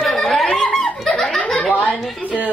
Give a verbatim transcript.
Ready? Ready? One, two.